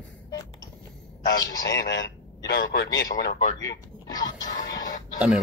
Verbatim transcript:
I was just saying, man. You don't record me if I'm gonna record you. I mean.